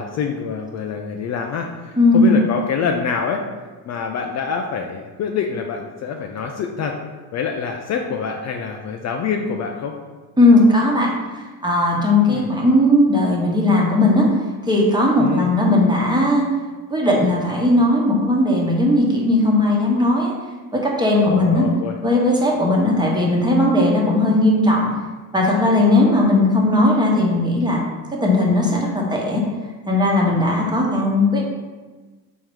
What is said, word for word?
học sinh và đặc biệt là người đi làm ha. Ừ. Không biết là có cái lần nào ấy mà bạn đã phải quyết định là bạn sẽ phải nói sự thật với lại là sếp của bạn hay là với giáo viên của bạn không? Ừ, có bạn. À, trong cái khoảng đời mình đi làm của mình á, thì có một lần đó mình đã quyết định là phải nói một cái vấn đề mà giống như kiểu như không ai dám nói với cấp trên của mình á, với với sếp của mình á, tại vì mình thấy vấn đề nó cũng hơi nghiêm trọng. Và thật ra là nếu mà mình không nói ra thì mình nghĩ là cái tình hình nó sẽ rất là tệ. Thành ra là mình đã có cái quyết